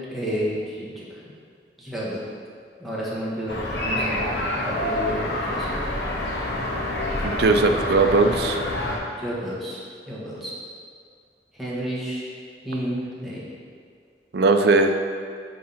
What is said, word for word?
Eh, sí, chica. Diablo. Ahora se me olvidó mi apellido. ¿Qué es? Joseph Goebbels. Goebbels. Goebbels. Heinrich Himmler. No sé.